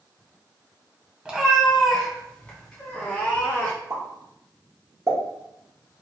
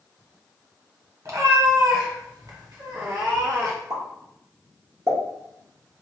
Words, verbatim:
(no speech)